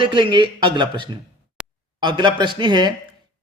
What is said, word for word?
देख लेंगे अगला प्रश्न। अगला प्रश्न है